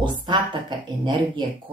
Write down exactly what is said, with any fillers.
ostataka energije